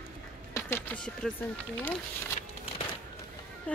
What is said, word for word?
Tak to się prezentuje.